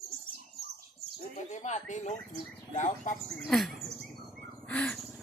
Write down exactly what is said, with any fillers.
ไปเตะมาเตะลงยาวปั๊บ